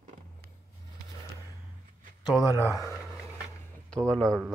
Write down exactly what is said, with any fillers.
toda la toda la,